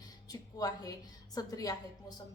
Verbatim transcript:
चिक्कू आहे, सत्री आहेत, मोसंबी